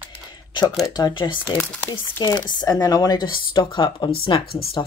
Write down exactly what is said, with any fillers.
chocolate digestive biscuits, and then I wanted to stock up on snacks and stuff